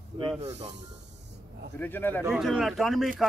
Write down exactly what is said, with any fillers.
regional autonomy. Regional autonomy.